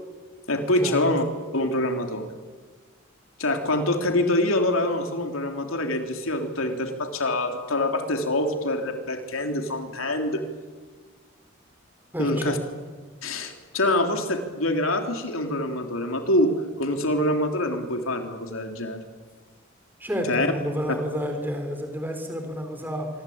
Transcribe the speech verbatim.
E poi c'avevano solo un programmatore. Cioè, a quanto ho capito io, loro avevano solo un programmatore che gestiva tutta l'interfaccia, tutta la parte software, back-end, front-end. C'erano forse due grafici e un programmatore, ma tu con un solo programmatore non puoi fare una cosa del genere. Certo, cioè, non puoi fare una cosa del genere, se deve essere una cosa